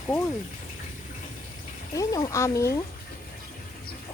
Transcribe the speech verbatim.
school. Ayan yung aming